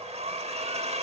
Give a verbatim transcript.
(no speech)